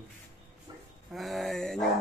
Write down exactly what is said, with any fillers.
À, nhưng